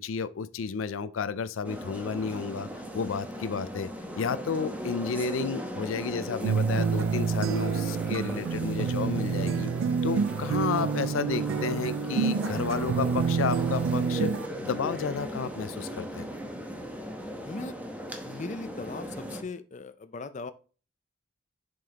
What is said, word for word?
चाहिए उस चीज़ में जाऊँ, कारगर साबित होऊँगा, नहीं होऊँगा, वो बात की बात है। या तो इंजीनियरिंग हो जाएगी जैसे आपने बताया दो तीन साल में उसके रिलेटेड मुझे जॉब मिल जाएगी। तो कहाँ आप ऐसा देखते हैं कि घरवालों का पक्ष या आपका पक्ष दबाव ज़्यादा कहाँ आप महसूस करते हैं? मैं मेरे लिए दबाव सबसे अ, बड़ा दबाव